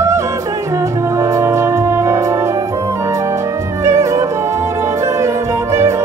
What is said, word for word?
(no speech)